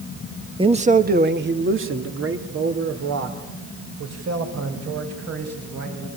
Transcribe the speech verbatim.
In so doing, he loosened a great boulder of rock, which fell upon George Curtis's right